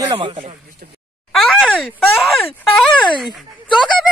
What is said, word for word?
இல்ல மக்களே.